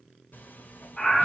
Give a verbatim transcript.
(no speech)